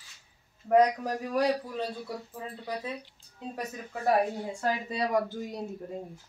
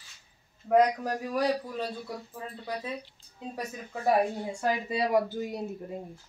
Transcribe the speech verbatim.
Back में भी वही फूल जो करंट पे थे, इन पे सिर्फ कढ़ाई है, साइड पे अब बाजू ही नहीं करेंगी।